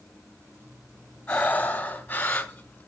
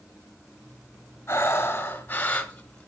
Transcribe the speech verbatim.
(no speech)